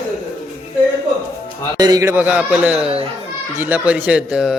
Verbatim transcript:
तर इकडे बघा आपण जिल्हा परिषद